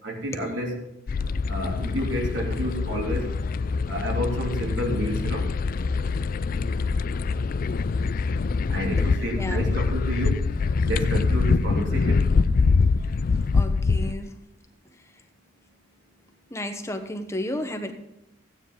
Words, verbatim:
Until unless uh, you get confused always uh, about some simple rules, you know. And it was yeah. nice talking to you. Let's conclude this conversation. Okay. Nice talking to you. Have a